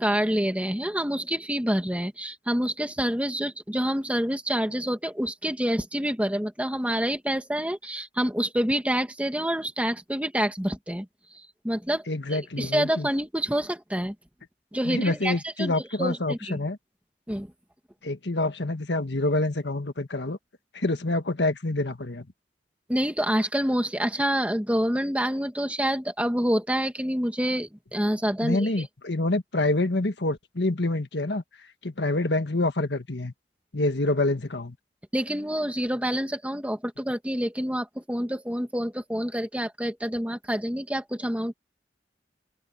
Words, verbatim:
Card ले रहे हैं, हम उसकी फी भर रहे हैं। हम उसके सर्विस जो जो हम सर्विस चार्जेस होते हैं उसके जी एस टी भी भर रहे हैं, मतलब हमारा ही पैसा है। हम उस पे भी टैक्स दे रहे हैं और उस टैक्स पे भी टैक्स भरते हैं। मतलब एग्जैक्टली इससे exactly, ज्यादा फनी कुछ हो सकता है? जो हिडन वैसे एक टैक्स है चीज जो आपके पास सोचते नहीं। ऑप्शन है, हम्म। एक चीज ऑप्शन है, जैसे आप जीरो बैलेंस अकाउंट ओपन करा लो, फिर उसमें आपको टैक्स नहीं देना पड़ेगा। नहीं तो आजकल मोस्टली, अच्छा गवर्नमेंट बैंक में तो शायद अब होता है कि नहीं, मुझे अ, ज्यादा नहीं नहीं, नहीं। इन्होंने प्राइवेट में भी फोर्सफुली इम्प्लीमेंट किया है ना, कि प्राइवेट बैंक भी ऑफर करती हैं ये जीरो बैलेंस अकाउंट। लेकिन वो जीरो बैलेंस अकाउंट ऑफर तो करती है, लेकिन वो आपको फोन पे फोन फोन पे फोन करके आपका इतना दिमाग खा जाएंगे कि आप कुछ अमाउंट